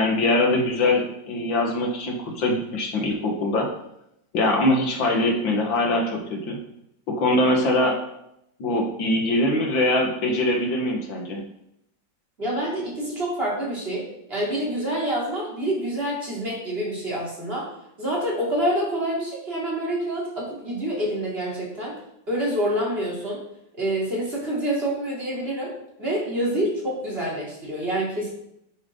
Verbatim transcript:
Yani bir arada güzel yazmak için kursa gitmiştim ilkokulda. Ya ama hiç fayda etmedi. Hala çok kötü. Bu konuda mesela bu iyi gelir mi veya becerebilir miyim sence? Ya bence ikisi çok farklı bir şey. Yani biri güzel yazmak, biri güzel çizmek gibi bir şey aslında. Zaten o kadar da kolay bir şey ki hemen böyle kağıt akıp gidiyor elinde gerçekten. Öyle zorlanmıyorsun. Ee, seni sıkıntıya sokmuyor diyebilirim. Ve yazıyı çok güzelleştiriyor. Yani kesin